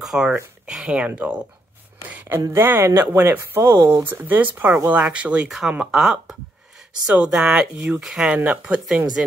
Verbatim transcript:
cart handle. And then when it folds, this part will actually come up so that you can put things in